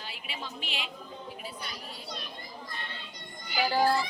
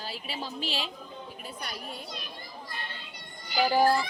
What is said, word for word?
इकडे मम्मी आहे, इकडे साई आहे. तर